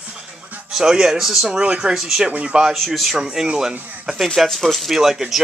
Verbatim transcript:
So yeah, this is some really crazy shit when you buy shoes from England. I think that's supposed to be like a joke.